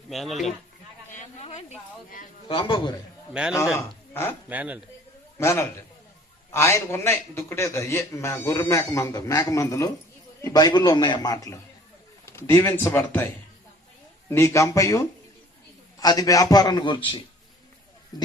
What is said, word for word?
రాంబాబు గారు మేనల్డ్ మేనల్డ్ ఆయనకు ఉన్నాయి దుక్కుడేది అయ్యే గొర్రె మేక మందు మేక మందులు ఈ బైబిల్లో ఉన్నాయి ఆ మాటలు. దీవించబడతాయి నీ గంపయు అది వ్యాపారాన్ని గురించి